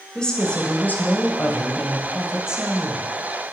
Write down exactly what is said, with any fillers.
This wizard was no other than the prophet Samuel.